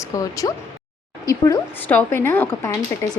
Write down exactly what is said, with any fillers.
చేసుకోవచ్చు. ఇప్పుడు స్టవ్ పైన ఒక ప్యాన్ పెట్టేసి